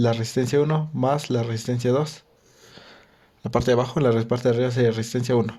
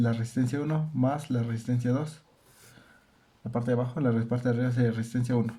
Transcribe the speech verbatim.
la resistencia uno más la resistencia dos. La parte de abajo, la parte de arriba sería resistencia uno.